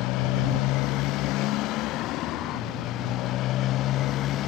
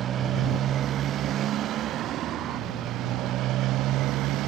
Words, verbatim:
(no speech)